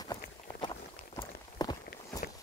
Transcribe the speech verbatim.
(no speech)